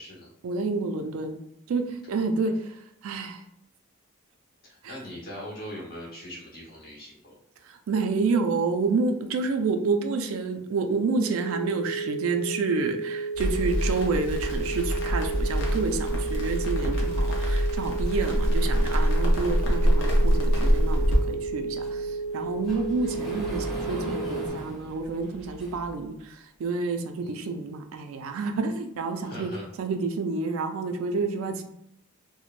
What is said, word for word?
是的。我在英国伦敦，就是哎对，哎。那你在欧洲有没有去什么地方旅行过？没有，我目就是我我目前我我目前还没有时间去就去周围的城市去探索一下，我特别想去，因为今年正好正好毕业了嘛，就想着啊，那毕业那正好有空闲时间，那我们就可以去一下。然后目目前特别想去的国家呢，我首先特别想去巴黎，因为想去迪士尼嘛，哎呀，然后想去想去迪士尼，然后呢，除了这个之外，